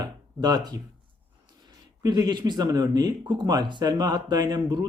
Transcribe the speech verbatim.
datif. Bir de geçmiş zaman örneği. Guck mal, Selma hat deinen Bruder